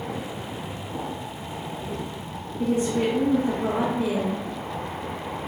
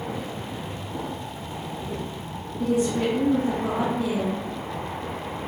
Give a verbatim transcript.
It is written with a broad nib.